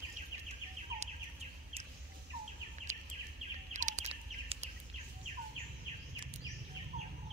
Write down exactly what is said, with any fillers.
(no speech)